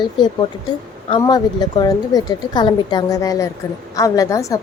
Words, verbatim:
செல்ஃபியை போட்டுட்டு அம்மா வீட்டில் கொண்டு விட்டுட்டு கிளம்பிட்டாங்க வேலை இருக்குன்னு. அவ்வளோதான்.